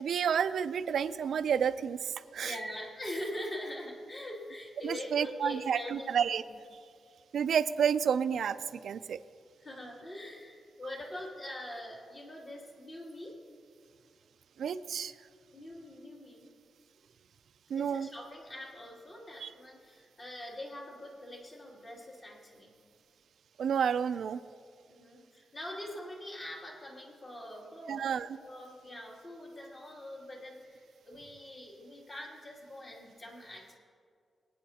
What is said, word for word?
We all will be trying some of the other things. Yeah. This phase one, we had to try it. We'll be exploring so many apps, we can say. What about uh, you know this new me? Which? New me, new me. It's a No. shopping app also. That one, uh, they have a good collection of dresses actually. Oh, no, I don't know. Mhm. Nowadays, so many apps are coming for Yeah. clothes, for yeah, foods and all. But then we we can't just go and jump at